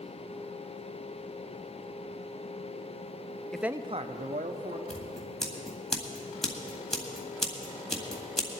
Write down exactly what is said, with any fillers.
If any part of the royal form